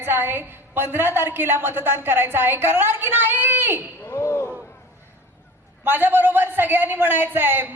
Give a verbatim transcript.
आहे पंधरा तारखेला मतदान करायचं आहे. करणार की नाही? माझ्या बरोबर सगळ्यांनी म्हणायचं आहे